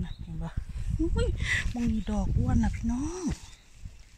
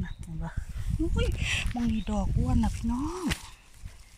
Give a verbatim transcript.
นะเห็นปะอุ้ยมองมีดอกอ้วนนะพี่น้อง